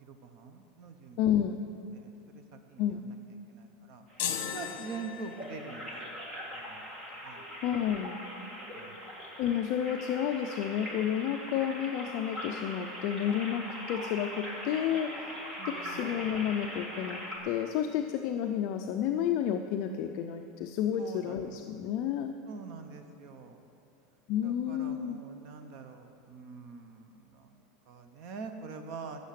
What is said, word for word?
昼ご飯の準備をうん。して、それ先にやんなうん。きゃいけないから、それは自然と起きれるんですよ。あの、ええ。うん。うん。でもそれは辛いですよね。こう夜中目が覚めてしまって、寝れなくて辛くて、で、そうです薬を飲まなきゃいけなくて、そして次の日の朝、眠いのに起きなきゃいけないってすごいそうなんです。辛いですよね。そうなんですよ。うーだからん。もうなんだろう、うーん、なんかね、これは